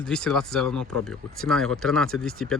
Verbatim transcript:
двісті двадцять зеленого пробігу. Ціна його тринадцять двісті п'ятдесят.